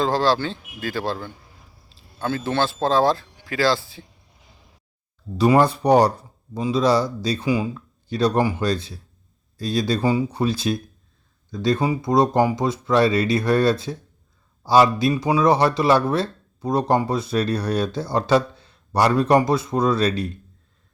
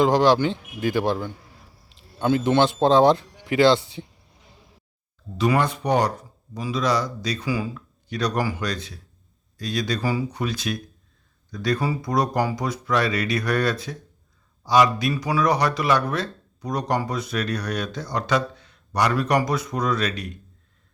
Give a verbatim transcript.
ভাবে আপনি দিতে পারবেন। আমি দু মাস পর আবার ফিরে আসছি। দু মাস পর বন্ধুরা দেখুন কীরকম হয়েছে। এই যে দেখুন খুলছি, তো দেখুন পুরো কম্পোস্ট প্রায় রেডি হয়ে গেছে। আর দিন পনেরো হয়তো লাগবে পুরো কম্পোস্ট রেডি হয়ে যেতে, অর্থাৎ ভার্মি কম্পোস্ট পুরো রেডি।